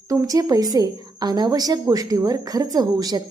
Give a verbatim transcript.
तुमचे पैसे अनावश्यक गोष्टीवर खर्च होऊ शकतात.